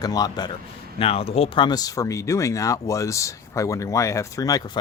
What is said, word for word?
a lot better. Now, the whole premise for me doing that was, you're probably wondering why I have three microphones.